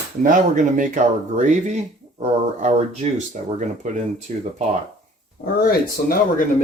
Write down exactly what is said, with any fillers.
And now we're going to make our gravy or our juice that we're going to put into the pot. All right, so now we're going to make